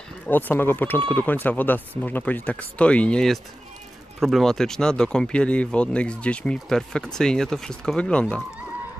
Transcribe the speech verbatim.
Od samego początku do końca woda, można powiedzieć, tak stoi, nie jest problematyczna. Do kąpieli wodnych z dziećmi perfekcyjnie to wszystko wygląda.